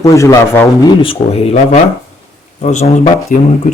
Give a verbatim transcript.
Depois de lavar o milho, escorrer e lavar, nós vamos bater no liquidificador.